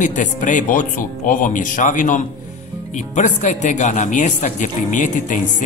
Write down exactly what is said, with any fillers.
Napunite sprej bocu ovom mješavinom i prskajte ga na mjesta gdje primijetite insekte